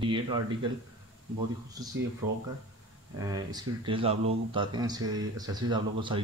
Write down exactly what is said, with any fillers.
ये आर्टिकल बहुत ही खूबसूरत सी फ्रॉक है। इसकी डिटेल्स आप लोगों को बताते हैं, इसके एक्सेसरीज आप लोगों को सारी